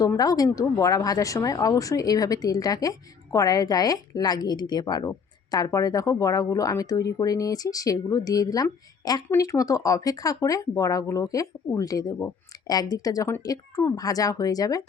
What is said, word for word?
তোমরাও কিন্তু বড়া ভাজার সময় অবশ্যই এইভাবে তেলটাকে কড়াইয়ের গায়ে লাগিয়ে দিতে পারো। তারপরে দেখো বড়াগুলো আমি তৈরি করে নিয়েছি, সেগুলো দিয়ে দিলাম। এক মিনিট মতো অপেক্ষা করে বড়াগুলোকে উল্টে দেব। একদিকটা যখন একটু ভাজা হয়ে যাবে